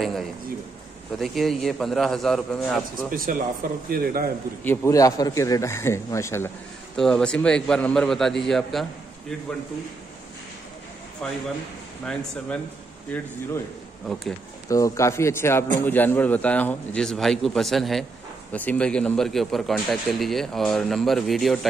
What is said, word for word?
ये तो देखिए ये पंद्रह हजार रुपये में आपको स्पेशल ऑफर के रेडा है पूरी, ये पूरे ऑफर के रेडा है माशाल्लाह। तो वसीम भाई एक बार नंबर बता दीजिए आपका। Eight one two five one nine seven eight zero eight. Okay, तो काफ़ी अच्छे आप लोगों को जानवर बताया हूँ। जिस भाई को पसंद है वसीम भाई के नंबर के ऊपर कांटेक्ट कर लीजिए और नंबर वीडियो